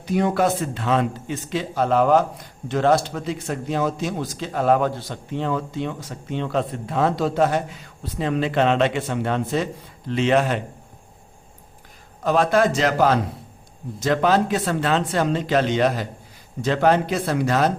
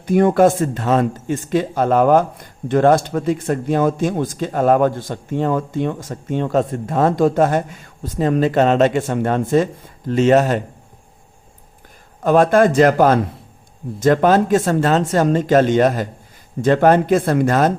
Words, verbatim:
शक्तियों का सिद्धांत, इसके अलावा जो राष्ट्रपति की शक्तियाँ होती हैं उसके अलावा जो शक्तियाँ होती हैं शक्तियों का सिद्धांत होता है उसने हमने कनाडा के संविधान से लिया है। अब आता है जापान। जापान के संविधान से हमने क्या लिया है? जापान के संविधान